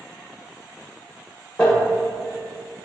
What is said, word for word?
(no speech)